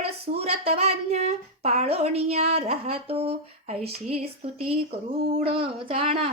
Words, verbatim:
सुरत वाज्ञा पाळोनिया राहतो ऐशी स्तुती करून जाणा